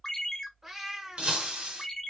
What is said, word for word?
(no speech)